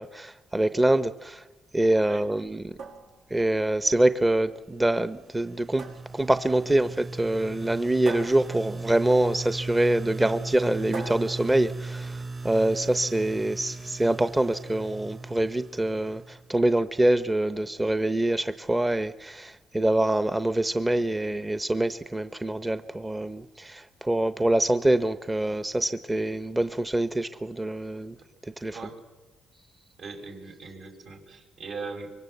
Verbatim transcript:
avec l'Inde. Et, euh, et, euh, c'est vrai que d'a- de, de com- compartimenter en fait euh, la nuit et le jour pour vraiment s'assurer de garantir les huit heures de sommeil, euh, ça c'est c'est important parce qu'on pourrait vite euh, tomber dans le piège de, de se réveiller à chaque fois et, et d'avoir un, un mauvais sommeil. Et, et le sommeil c'est quand même primordial pour, euh, pour, pour la santé. Donc euh, ça c'était une bonne fonctionnalité je trouve de le- des téléphones. Ouais, e- ex- exactement. Et euh,